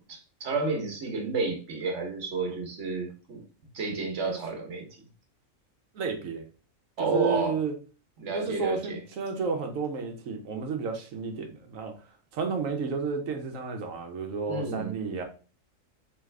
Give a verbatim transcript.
潮流妹子是一个类别，还是说就是这一间叫潮流妹体？类别，就哦，是应了解该是说了解。现现在就有很多媒体，我们是比较新一点的。那传统媒体就是电视上那种啊，比如说三嗯，立呀、